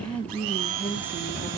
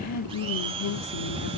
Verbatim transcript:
I don't even think so.